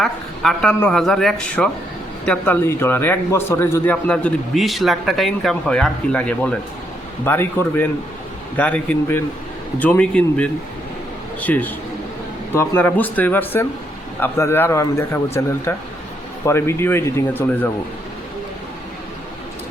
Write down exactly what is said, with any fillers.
লাখ আটান্ন হাজার একশো তেতাল্লিশ ডলার। এক বছরে যদি আপনার যদি বিশ লাখ টাকা ইনকাম হয় আর কি লাগে বলেন? বাড়ি করবেন, গাড়ি কিনবেন, জমি কিনবেন, শেষ। তো আপনারা বুঝতেই পারছেন। আপনাদের আরও আমি দেখাবো চ্যানেলটা, পরে ভিডিও এডিটিংয়ে চলে যাব।